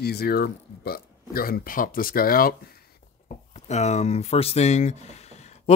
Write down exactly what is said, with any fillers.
easier, but go ahead and pop this guy out. Um, first thing,